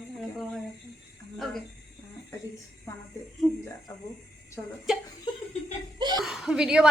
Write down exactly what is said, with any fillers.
edit বানাতে যাবো, চলো ভিডিও